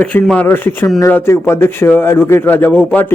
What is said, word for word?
दक्षिण महाराष्ट्र शिक्षण मंडळाचे उपाध्यक्ष ॲडव्होकेट राजाभाऊ पाटील